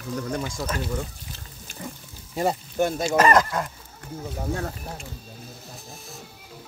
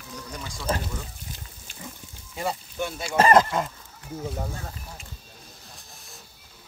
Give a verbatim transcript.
Khunde khunde mas shopping garo. Hela, to antai garo. Diu gala.